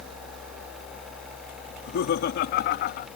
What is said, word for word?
(no speech)